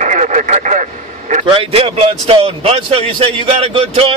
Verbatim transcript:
Right there, Bloodstone. Bloodstone, you say you got a good toy?